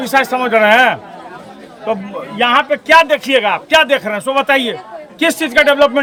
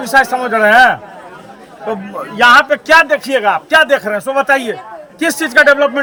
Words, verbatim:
विषय समझ रहे हैं तो यहाँ पे क्या देखिएगा आप, क्या देख रहे हैं सो बताइए, किस चीज का डेवलपमेंट